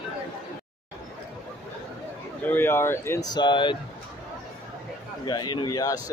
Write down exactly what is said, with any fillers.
Here we are inside. We got Inuyasha.